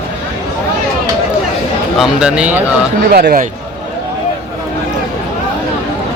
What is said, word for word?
আমদানি শুনতে পারে ভাই।